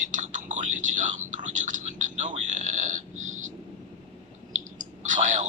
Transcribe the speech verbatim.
Open College um, project ምንድነው የፋይል